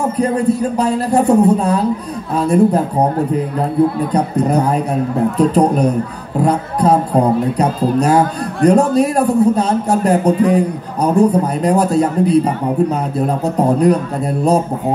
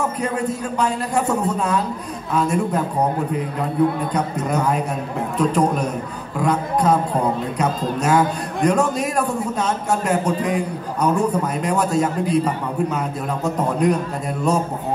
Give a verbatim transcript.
เคลียร์เวทีกันไปนะครับสนุกสนานในรูปแบบของบทเพลงย้อนยุคนะครับปิดท้ายกันแบบโจ๊ะๆเลยรักข้ามคลองนะครับผมนะเดี๋ยวรอบนี้เราสนุกสนานกันแบบบทเพลงเอารูปสมัยแม้ว่าจะยังไม่มีบัตรเหมาขึ้นมาเดี๋ยวเราก็ต่อเนื่องกันในรอบของ